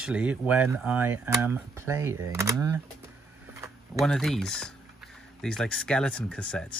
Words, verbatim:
Actually, when I am playing one of these, these like skeleton cassettes.